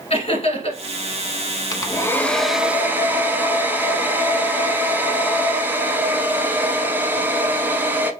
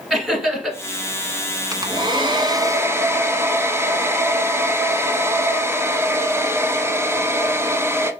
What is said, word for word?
(no speech)